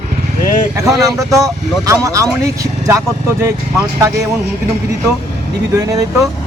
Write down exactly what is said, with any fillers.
এখন আমরা তো আমনি যা করতো যে মানুষটাকে এমন হুমকি ধুমকি দিত, টিভি ধরে নিয়ে যেত,